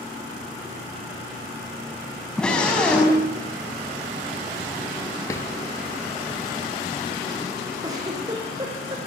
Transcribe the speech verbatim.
(no speech)